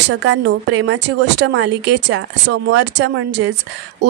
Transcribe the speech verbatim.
प्रेक्षकांनो, प्रेमाची गोष्ट मालिकेच्या सोमवारच्या म्हणजेच